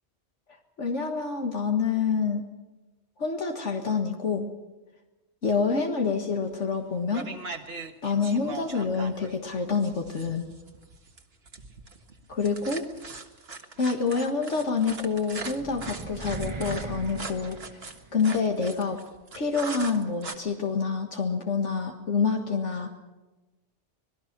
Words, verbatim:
왜냐면 나는 혼자 잘 다니고 여행을 예시로 들어보면 rubbing my boot 나는 into 혼자서 mulch on 여행 되게 concrete. 잘 다니거든. 그리고 그냥 여행 혼자 다니고 혼자 밥도 잘 먹으러 다니고 근데 내가 필요한 뭐 지도나 정보나 음악이나